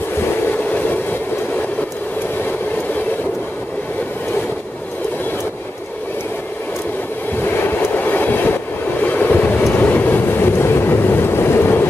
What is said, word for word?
(no speech)